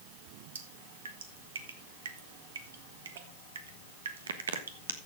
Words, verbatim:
(no speech)